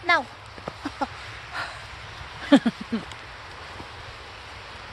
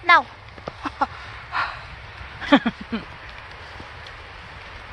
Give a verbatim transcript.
Đâu?